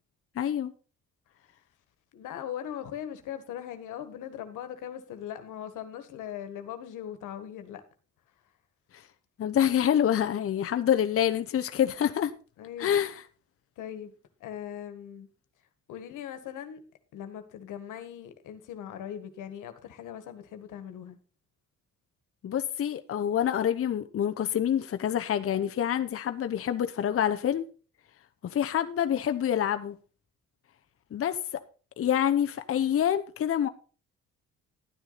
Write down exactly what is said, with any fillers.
ايوه. لا وانا واخويا مش كده بصراحة، يعني اه بنضرب بعض كده، بس لا ما وصلناش ل... لبابجي وتعوير، لا. طب دي حاجة حلوة يعني، الحمد لله ان انتي مش كده. ايوه. طيب، أم... قوليلي مثلا لما بتتجمعي انتي مع قرايبك، يعني ايه اكتر حاجة مثلا بتحبوا تعملوها؟ بصي، هو انا قرايبي منقسمين في كذا حاجة، يعني في عندي حبة بيحبوا يتفرجوا على فيلم، وفي حبة بيحبوا يلعبوا. بس يعني في ايام كده